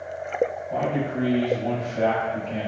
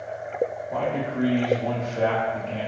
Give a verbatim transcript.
Five degrees, one fact we can't